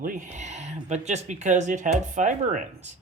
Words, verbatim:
But just because it had fiber ends.